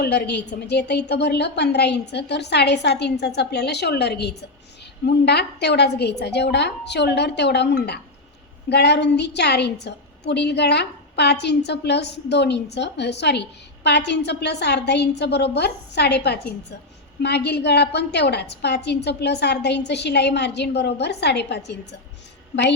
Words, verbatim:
Shoulder घ्यायचं. म्हणजे आता इथं भरलं पंधरा इंच तर साडेसात इंचाचं आपल्याला शोल्डर घ्यायचं. मुंडा तेवढाच घ्यायचा, जेवढा शोल्डर तेवढा मुंडा. गळा रुंदी चार इंच. पुढील गळा पाच इंच प्लस दोन इंच सॉरी पाच इंच प्लस अर्धा इंच बरोबर साडेपाच इंच. मागील गळा पण तेवढाच पाच इंच प्लस अर्धा इंच शिलाई मार्जिन बरोबर साडेपाच इंच.